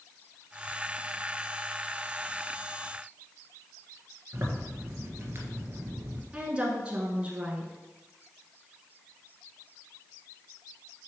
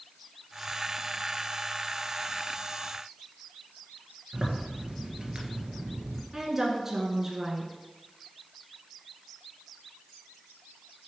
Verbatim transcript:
And Doctor John was right.